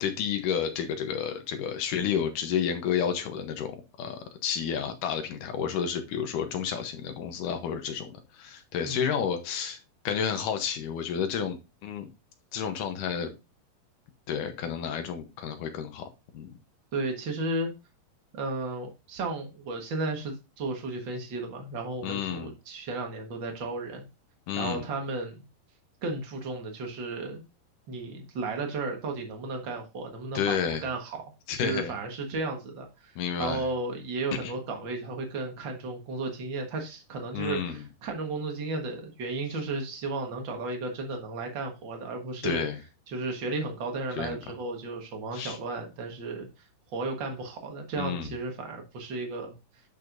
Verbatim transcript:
对第一个这个这个这个学历有直接严格要求的那种呃企业啊，大的平台，我说的是比如说中小型的公司啊，或者这种的，对，所以让我感觉很好奇，我觉得这种嗯这种状态，对，可能哪一种可能会更好，嗯对，其实，嗯、像我现在是做数据分析的嘛，然后我们嗯组前两年都在招人，然后嗯他们更注重的就是你来了这儿到底能不能干活，能不能把活对干好，就是反对，而是这样子的。然明白，后也有很多岗位他会更看重工作经验，他是可能就是嗯看重工作经验的原因，就是希望能找到一个真的能来干活的，而不是对，就是学历很高，但是来了之学很高，后就手忙脚乱，但是活又干不好的，这样其嗯实反而不是一个